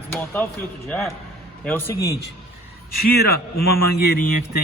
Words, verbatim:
Montar o filtro de ar é o seguinte: tira uma mangueirinha que tem